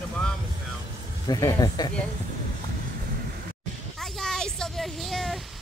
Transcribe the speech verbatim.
The bomb is found. Yes, yes. Hi guys, so we're here